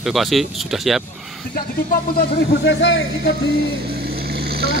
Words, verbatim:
evakuasi sudah siap. Tidak di pipa untuk seribu cc ikut di kelas